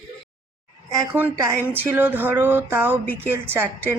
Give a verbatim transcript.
এখন টাইম ছিল ধরো তাও বিকেল চারটে